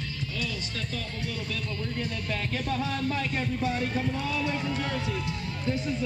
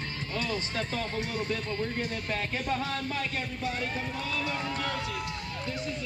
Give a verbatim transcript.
Oh, stepped off a little bit, but we're getting it back. Get behind Mike, everybody, coming all the way from Jersey. This is